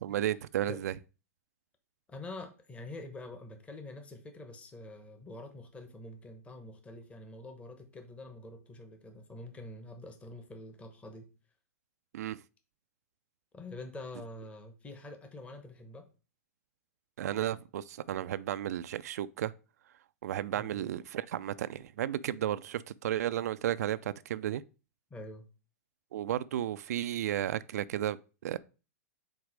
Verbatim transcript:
امال ايه انت بتعملها ازاي؟ انا يعني هي بقى بتكلم هي نفس الفكره، بس آه، بهارات مختلفه، ممكن طعم مختلف. يعني موضوع بهارات الكبده ده انا ما جربتوش قبل كده، فممكن هبدا استخدمه في الطبخه دي. امم طيب انت في حاجه اكله معينه انت بتحبها؟ انا بص، انا بحب اعمل شكشوكه، وبحب اعمل فراخ عامه. يعني بحب الكبده برضه. شفت الطريقه اللي انا قلت لك عليها بتاعت الكبده دي؟ ايوه. وبرضه في اكله كده